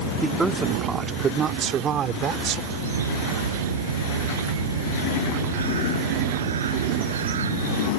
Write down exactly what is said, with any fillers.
The earthen pot could not survive that soil.